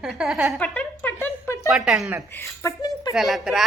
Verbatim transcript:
पटन पटन पटन पटांगणात. चला तर